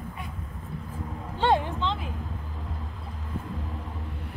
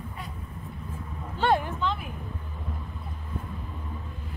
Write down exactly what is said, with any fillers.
Look, it's mommy.